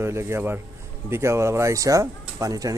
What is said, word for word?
লগে আবার বিকাল আবার আইসা পানি টানি